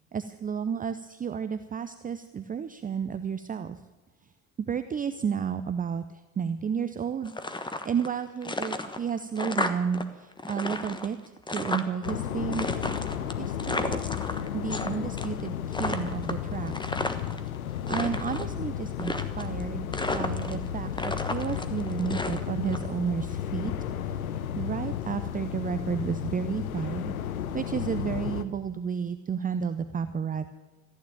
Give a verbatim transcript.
as long as you are the fastest version of yourself. Bertie is now about nineteen years old, and while he, he has slowed down a little bit to enjoy his game, he's the undisputed king of the track. I'm honestly just inspired by the fact that he was eliminated on his owner's feet right after the record was verified, which is a very bold way to handle the paparazzi.